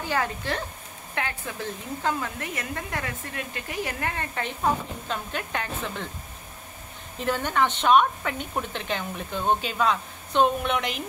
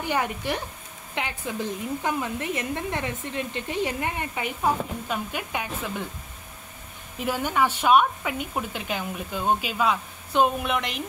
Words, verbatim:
யாருக்கு taxable income வந்து எந்தெந்த ரெசிடென்ட்க்கு என்னென்ன டைப் ஆஃப் இன்கம்க்கு taxable இது வந்து நான் ஷார்ட் பண்ணி கொடுத்திருக்கேன் உங்களுக்கு ஓகேவா சோ உங்களோட